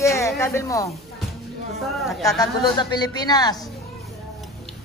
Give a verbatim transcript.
Okay, kabil mo. Nagkakagulo sa Pilipinas.